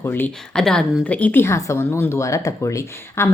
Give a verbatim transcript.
ತಗೊಳ್ಳಿ. ಅದಾದ ನಂತರ ಇತಿಹಾಸವನ್ನು ಒಂದು ವಾರ ತಗೊಳ್ಳಿ. ಆಮೇಲೆ